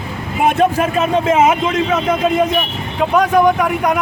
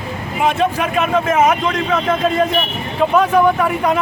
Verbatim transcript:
ભાજપ સરકારને બે હાથ જોડી પ્રાર્થના કરીએ છીએ કે બસ હવે તારી તાના